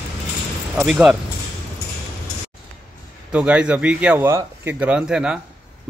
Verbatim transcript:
अभी घर। तो गाइज अभी क्या हुआ कि ग्रंथ है ना,